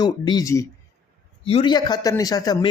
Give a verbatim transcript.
DG. Urea ખાતરની સાથે